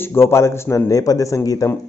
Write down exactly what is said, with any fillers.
గోపాలకృష్ణ నేపథ్య సంగీతం